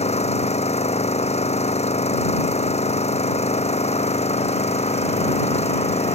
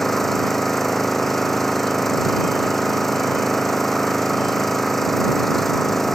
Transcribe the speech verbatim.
(no speech)